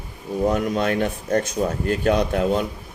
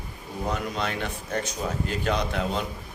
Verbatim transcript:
one minus x Y, ये क्या होता है वन